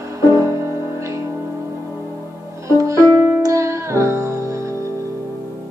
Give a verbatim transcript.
(no speech)